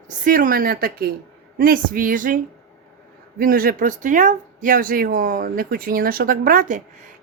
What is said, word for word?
Сир у мене такий не свіжий. Він уже простояв, я вже його не хочу ні на що так брати.